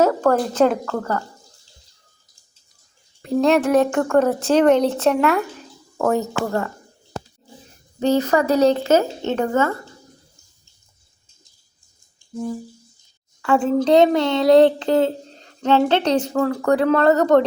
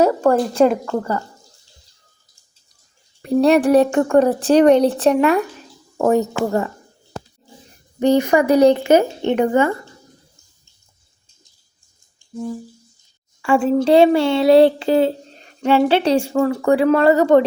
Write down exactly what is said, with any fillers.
പൊരിച്ചെടുക്കുക. പിന്നെ അതിലേക്ക് കുറച്ച് വെളിച്ചെണ്ണ ഒഴിക്കുക. ബീഫ് അതിലേക്ക് ഇടുക. അതിൻ്റെ മേലേക്ക് രണ്ട് ടീസ്പൂൺ കുരുമുളക് പൊടി